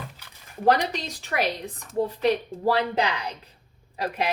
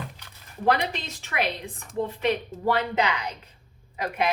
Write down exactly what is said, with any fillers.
one of these trays will fit one bag, okay?